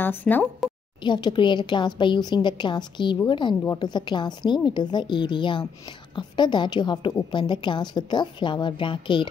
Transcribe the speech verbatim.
class now. You have to create a class by using the class keyword. And what is the class name? It is the area. After that, you have to open the class with the flower bracket.